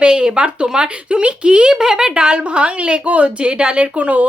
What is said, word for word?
এবার তোমার তুমি কি ভেবে ডাল ভাঙলে গো, যে ডালের কোনো